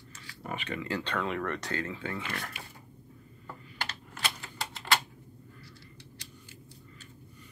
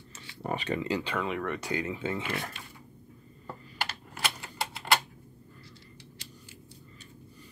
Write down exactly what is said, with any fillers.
Oh, it's got an internally rotating thing here.